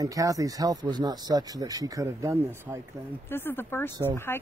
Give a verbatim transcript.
And Kathy's health was not such that she could have done this hike then. This is the first so, hike